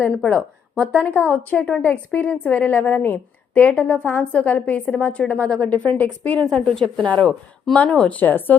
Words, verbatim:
వినపడవు. మొత్తానికి ఆ వచ్చేటువంటి ఎక్స్పీరియన్స్ వేరే లెవెల్ అని థియేటర్లో ఫ్యాన్స్తో కలిపి సినిమా చూడడం అదొక డిఫరెంట్ ఎక్స్పీరియన్స్ అంటూ చెప్తున్నారు మనోజ్. సో